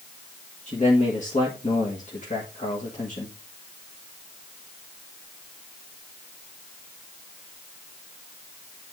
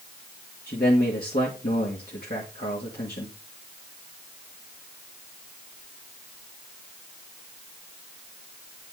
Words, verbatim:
She then made a slight noise to attract Carl's attention.